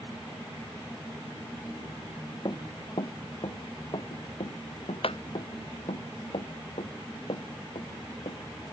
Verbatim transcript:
(no speech)